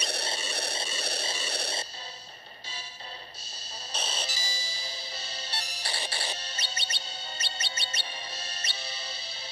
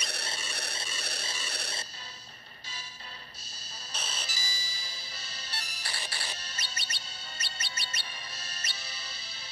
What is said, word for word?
(no speech)